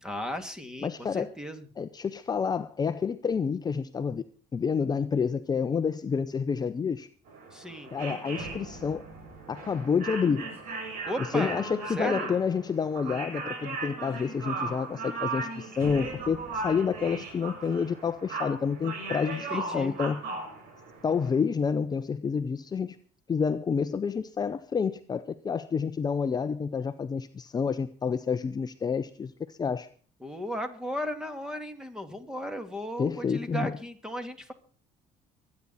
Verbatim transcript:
Ah, sim, Mas, com cara, certeza. é, deixa eu te falar, é aquele trainee que a gente estava vendo da empresa, que é uma das grandes cervejarias. Sim. Cara, a inscrição acabou de abrir. Você não Opa, acha que vale a sério? pena a gente dar uma olhada para poder tentar ver se a gente já consegue fazer a inscrição? Porque saiu daquelas que não tem edital fechado, então não tem prazo de inscrição. Entendi. Então, talvez, né, não tenho certeza disso, se a gente fizer no começo, talvez a gente saia na frente, cara. O que é que acha de a gente dar uma olhada e tentar já fazer a inscrição? A gente talvez se ajude nos testes. O que é que você acha? Ô, agora na hora, hein, meu irmão? Vambora, eu vou, vou te Perfeito, ligar irmão. aqui, então a gente fala.